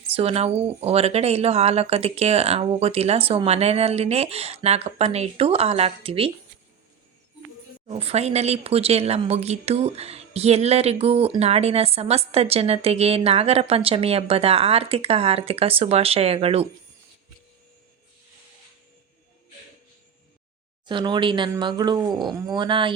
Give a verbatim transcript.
So ನಾವು ಹೊರಗಡೆ ಎಲ್ಲೋ ಹಾಲು ಹಾಕೋದಕ್ಕೆ ಹೋಗೋದಿಲ್ಲ. ಸೊ ಮನೆಯಲ್ಲಿನೇ ನಾಗಪ್ಪನ ಇಟ್ಟು ಹಾಲು ಹಾಕ್ತೀವಿ. ಫೈನಲಿ ಪೂಜೆ ಎಲ್ಲ ಮುಗೀತು. ಎಲ್ಲರಿಗೂ ನಾಡಿನ ಸಮಸ್ತ ಜನತೆಗೆ ನಾಗರ ಪಂಚಮಿ ಹಬ್ಬದ ಆರ್ಥಿಕ ಆರ್ಥಿಕ ಶುಭಾಶಯಗಳು. ಸೊ ನೋಡಿ, ನನ್ನ ಮಗಳು ಮೋನಾ